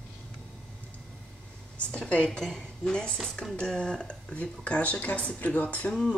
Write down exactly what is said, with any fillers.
Здравейте! Днес искам да ви покажа как се приготвям